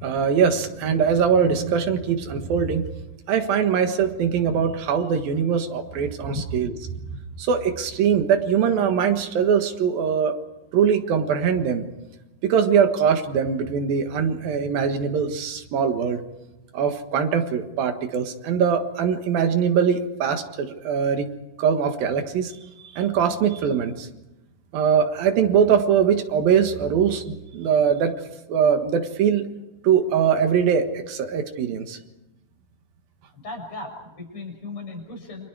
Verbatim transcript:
Uh, yes, and as our discussion keeps unfolding, I find myself thinking about how the universe operates on scales so extreme that human uh, mind struggles to uh, truly comprehend them because we are cast them between the unimaginable small world of quantum fi- particles and the unimaginably vast uh, realm of galaxies and cosmic filaments. Uh, I think both of uh, which obeys rules uh, that uh, that feel to uh, everyday ex- experience. That gap between human intuition